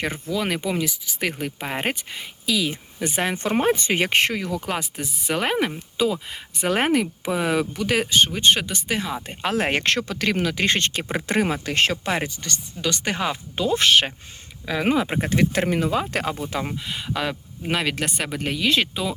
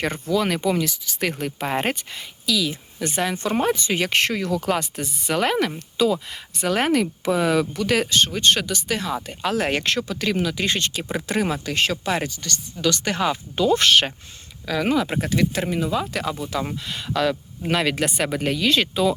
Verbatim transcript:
червоний, повністю стиглий перець. І за інформацією, якщо його класти з зеленим, то зелений буде швидше достигати. Але якщо потрібно трішечки притримати, щоб перець достигав довше, ну, наприклад, відтермінувати або там навіть для себе, для їжі, то